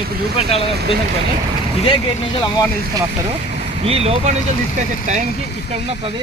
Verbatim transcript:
ఇప్పుడు చూపెట్టాలనే ఉద్దేశంతో ఇదే గేట్ నుంచి అమ్మవారిని తీసుకొని వస్తారు. ఈ లోపల నుంచి తీసుకొచ్చే టైంకి ఇక్కడ ఉన్న ప్రదేశం